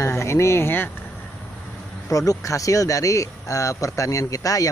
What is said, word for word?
Nah, ini ya produk hasil dari uh, pertanian kita yang